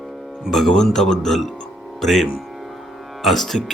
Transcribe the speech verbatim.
भगवंताबद्दल प्रेम आस्तिक्य